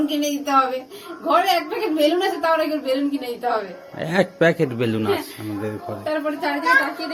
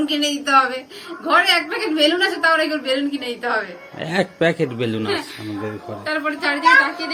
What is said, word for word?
কিনে দিতে হবে। ঘরে এক প্যাকেট বেলুন আছে, তাও বেলুন কিনে দিতে হবে। এক প্যাকেট বেলুন আছে আমাদের ঘরে। তারপরে চারিদিকে তাকিয়ে